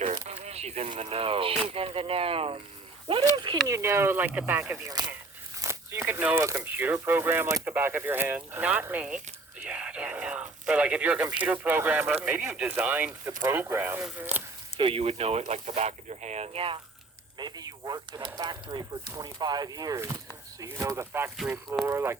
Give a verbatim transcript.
character. Mm-hmm. She's in the know. She's in the know. Mm. What else can you know like the back of your hand? So you could know a computer program like the back of your hand? Not me. Yeah, I don't yeah, know. No. But like if you're a computer programmer, mm-hmm. maybe you designed the program, mm-hmm. so you would know it like the back of your hand. Yeah. Maybe you worked in a factory for twenty-five years, so you know the factory floor like